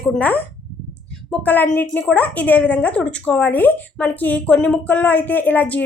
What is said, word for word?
లేకుండా ముక్కలన్నిటిని కూడా ఇదే విధంగా తుడుచుకోవాలి. మనకి కొన్ని ముక్కల్లో అయితే ఇలా జీ